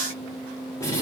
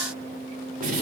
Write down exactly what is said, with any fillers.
(no speech)